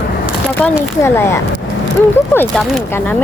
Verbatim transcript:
แล้วก็นี่คืออะไรอ่ะมันก็ก๋วยจั๊บเหมือนกันนะ